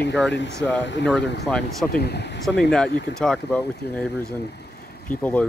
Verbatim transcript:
gardens uh, in northern climates, something something that you can talk about with your neighbors and people to